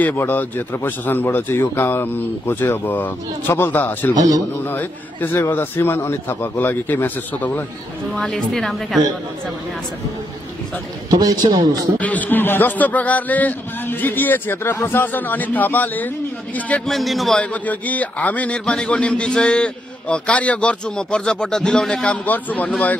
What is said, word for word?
क्षेत्र प्रशासनबाट चाहिँ यो कामको चाहिँ अब सफलता हासिल भनौँ न है। त्यसले गर्दा श्रीमान अनित थापाको लागि के मेसेज छ तपाईँलाई? उहाँले यस्तै राम्रै काम गर्नुहुन्छ भन्ने आशा छ। जस्तो प्रकारले जिटिए क्षेत्र प्रशासन अनित थापाले स्टेटमेन्ट दिनुभएको थियो कि हामी निर्माणीको निम्ति चाहिँ कार्य गर्छु, म पर्जापट्टा दिलाउने काम गर्छु भन्नुभएको